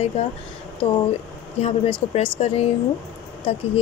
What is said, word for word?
तो यहाँ पर मैं इसको प्रेस कर रही हूँ ताकि ये